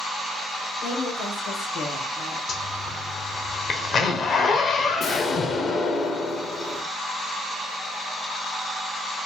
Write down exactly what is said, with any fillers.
Maybe that's just good, right?